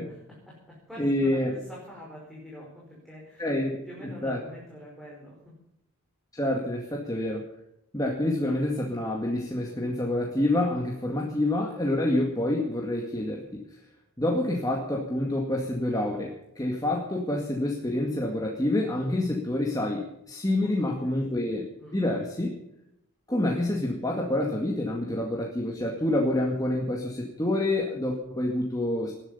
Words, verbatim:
Quasi con la E stessa fava ti dirò, perché okay, più o meno dai. l'argomento era quello. Certo, in effetti è vero. Beh, quindi sicuramente è stata una bellissima esperienza lavorativa, anche formativa, e allora io poi vorrei chiederti, dopo che hai fatto appunto queste due lauree, che hai fatto queste due esperienze lavorative anche in settori, sai, simili ma Opposti. comunque Mh. diversi, com'è che si è sviluppata poi la tua vita in ambito lavorativo? Cioè tu lavori ancora in questo settore, dopo hai avuto